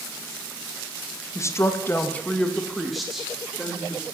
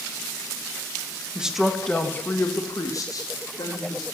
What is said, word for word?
He struck down three of the priests and